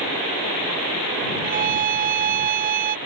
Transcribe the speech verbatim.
(no speech)